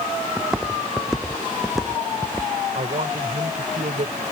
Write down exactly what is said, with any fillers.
I wanted him to feel that